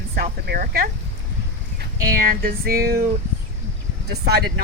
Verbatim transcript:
in South America, and the zoo decided not